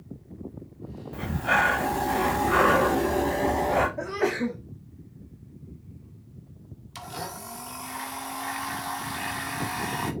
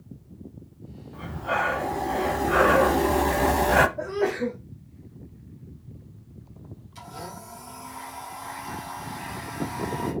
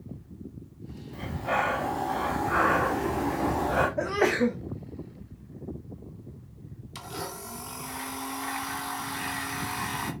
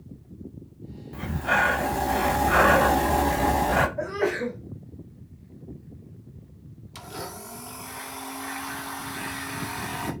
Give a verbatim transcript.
(no speech)